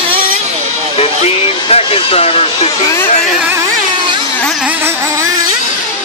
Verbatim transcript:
fifteen seconds, driver. fifteen seconds.